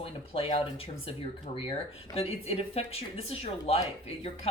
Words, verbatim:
going to play out in terms of your career, but it, it affects your, this is your life. You're